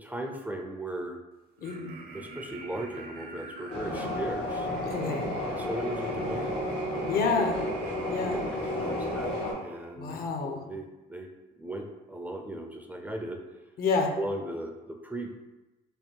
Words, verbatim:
time frame where, especially large animal vets, were very scarce. So there was a demand. Yeah, yeah. And Wow. they they went along, you know, just like I did, Yeah. along the the pre